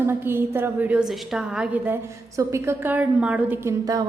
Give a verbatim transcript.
ನನಗೆ ಈ ಥರ ವಿಡಿಯೋಸ್ ಇಷ್ಟ ಆಗಿದೆ. ಸೊ ಪಿಕಪ್ ಕಾರ್ಡ್ ಮಾಡೋದಕ್ಕಿಂತ